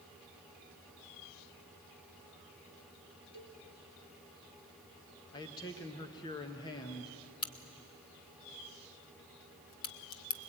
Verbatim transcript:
I had taken her cure in hand.